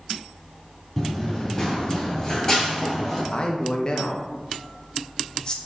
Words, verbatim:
I wonder how.